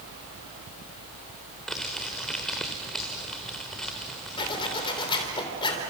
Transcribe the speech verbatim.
(no speech)